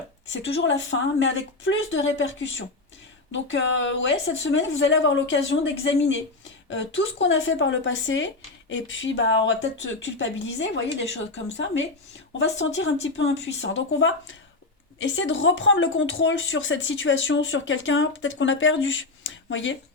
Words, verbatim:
c'est toujours la fin, mais avec plus de répercussions. Donc, euh, ouais, cette semaine, vous allez avoir l'occasion d'examiner euh, tout ce qu'on a fait par le passé. Et puis, bah, on va peut-être culpabiliser, vous voyez, des choses comme ça. Mais on va se sentir un petit peu impuissant. Donc, on va essayer de reprendre le contrôle sur cette situation, sur quelqu'un peut-être qu'on a perdu. Vous voyez,